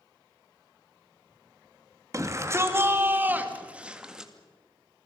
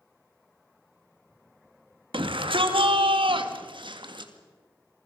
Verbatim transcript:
Come on!